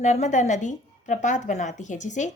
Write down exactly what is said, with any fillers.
नर्मदा नदी प्रपात बनाती है, जिसे